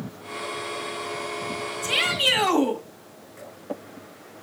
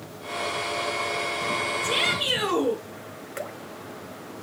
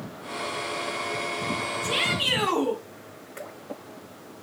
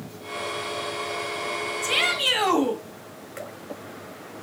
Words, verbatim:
Damn you!